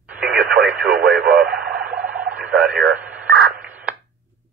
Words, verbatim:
You can get twenty-two a wave off. He's not here.